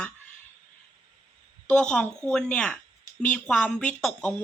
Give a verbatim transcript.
ตัวของคุณเนี่ยมีความวิตกกังวล